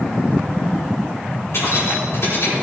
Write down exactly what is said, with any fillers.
(no speech)